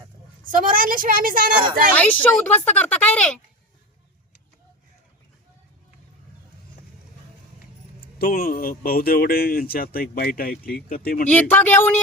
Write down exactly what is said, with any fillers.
समोर आणल्याशिवाय आम्ही जाणार नाही. आयुष्य उद्ध्वस्त करता काय रे? तो भाऊ देवडे यांची आता एक बाईट ऐकली का ते म्हणजे इथं घेऊन